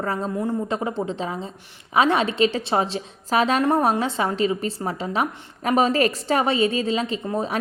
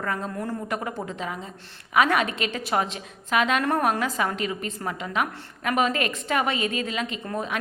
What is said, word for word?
போடுறாங்க, மூணு மூட்டை கூட போட்டு தராங்க. ஆனால் அதுக்கேற்ற சார்ஜ் சாதாரணமாக வாங்கினா செவன்ட்டி ருபீஸ் மட்டும்தான். நம்ம வந்து எக்ஸ்ட்ராவாக எது எதெல்லாம் கேட்கும்போது